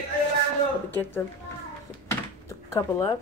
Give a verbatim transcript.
Get the, the couple up.